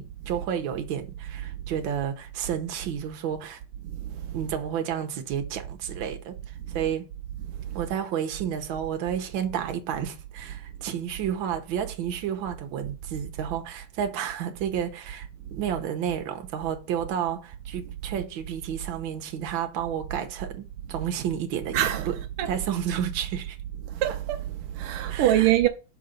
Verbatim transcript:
就会有一点觉得生气，就说你怎么会这样直接讲之类的。所以我在回信的时候，我都会先打一版情绪化、比较情绪化的文字，之后再把这个 mail 的内容之后丢到 ChatGPT 上面，请他帮我改成中性一点的言论，再送出去。我也有